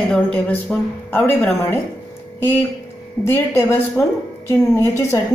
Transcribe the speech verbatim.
दोन टेबलस्पून आवडीप्रमाणे. ही दीड टेबलस्पून ची ह्याची चटणी